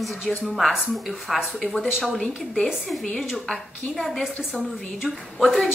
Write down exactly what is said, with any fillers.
quinze dias no máximo eu faço. Eu vou deixar o link desse vídeo aqui na descrição do vídeo. Outra